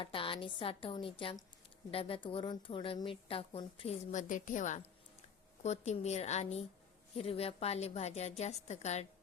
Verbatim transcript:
आणि साठवणीच्या डब्यात वरून थोडं मीठ टाकून फ्रीजमध्ये ठेवा. कोथिंबीर आणि हिरव्या पालेभाज्या जास्त काळ